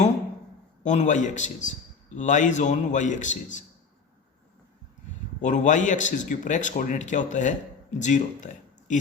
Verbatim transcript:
on y-axis, lies on y-axis, और y-axis के ऊपर x कोऑर्डिनेट क्या होता है, जीरो होता है।